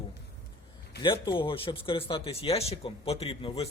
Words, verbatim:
Для того, щоб скористатись ящиком, потрібно виставити